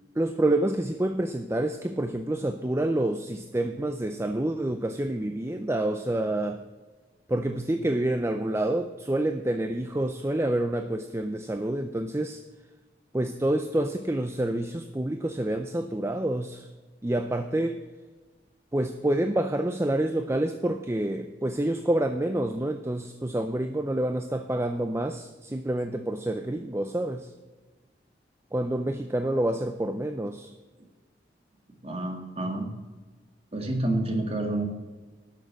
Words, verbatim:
Los problemas que sí pueden presentar es que, por ejemplo, saturan los sistemas de salud, educación y vivienda, o sea, porque pues tiene que vivir en algún lado, suelen tener hijos, suele haber una cuestión de salud, entonces, pues todo esto hace que los servicios públicos se vean saturados y aparte, pues pueden bajar los salarios locales porque pues ellos cobran menos, ¿no? Entonces, pues a un gringo no le van a estar pagando más simplemente por ser gringo, ¿sabes? Cuando un mexicano lo va a hacer por menos. Ah, ah. Pues sí, también tiene que ver, ¿no?